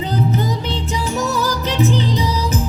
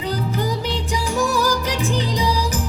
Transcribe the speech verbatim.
প্রথমে চমক ছিল